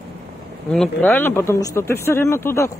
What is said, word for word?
Ну правильно, потому что ты все время туда ходишь.